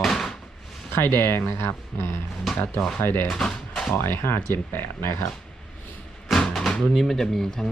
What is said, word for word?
ไข่แดงนะครับอ่าการ์ดจอไข่แดง อ ไอ ห้า เจน แปดนะครับรุ่นนี้มันจะมีทั้ง